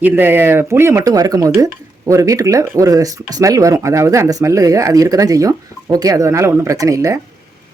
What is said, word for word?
இந்த புளியை மட்டும் வறுக்கும் போது ஒரு வீட்டுக்குள்ளே ஒரு ஸ்மெல் வரும். அதாவது அந்த ஸ்மெல்லு அது இருக்க தான் செய்யும். ஓகே, அதனால் ஒன்றும் பிரச்சனை இல்லை.